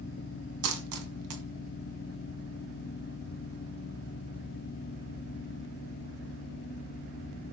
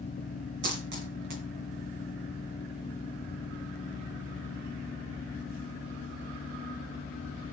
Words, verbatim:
(no speech)